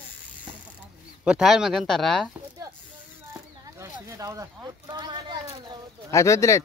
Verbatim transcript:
తాయి మంది ఎంతారా అది వద్దులే